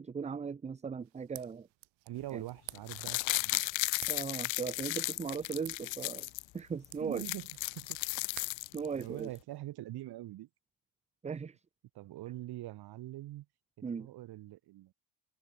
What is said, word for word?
تكون عملت مثلا حاجة أميرة يعني. والوحش، عارف بقى اه عشان انت بتسمع راس رزق ف سنو وايت سنو وايت هتلاقي الحاجات القديمة قوي دي. طب قول لي يا معلم، مم. الطائر اللي, اللي